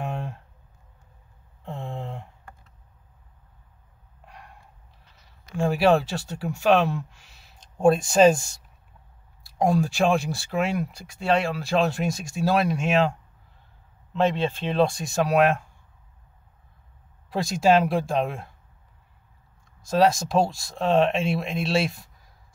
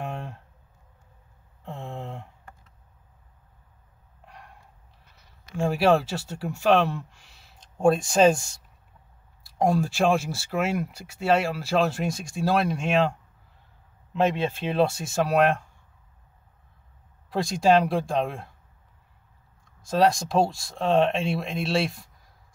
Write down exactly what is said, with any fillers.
Uh, there we go, just to confirm what it says on the charging screen. sixty-eight on the charging screen, sixty-nine in here. Maybe a few losses somewhere. Pretty damn good though. So that supports uh, any any Leaf